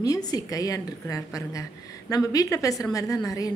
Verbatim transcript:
Music கையாண்டிருக்கிறார் பாருங்க. நம்ம வீட்டில் பேசுகிற மாதிரி தான் நிறைய